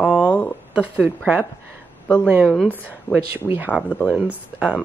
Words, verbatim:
all the food prep, balloons, which we have the balloons um,